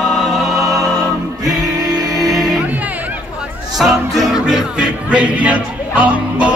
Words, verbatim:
Some terrific, radiant, humble.